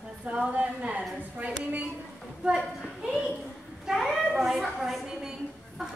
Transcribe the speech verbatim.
That's all that matters. Right, Mimi? But, hey, Babs! Right, right, Mimi?